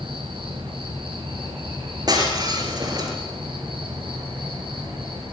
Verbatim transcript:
(no speech)